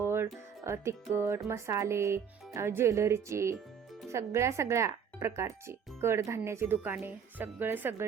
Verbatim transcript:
तिखट मसाले, ज्वेलरीची, सगळ्या सगळ्या प्रकारची कडधान्याची दुकाने, सगळं सगळं